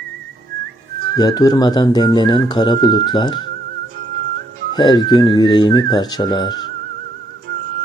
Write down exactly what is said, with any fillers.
Ya durmadan demlenen kara bulutlar her gün yüreğimi parçalar.